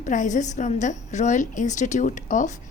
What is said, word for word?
prizes from the Royal Institute of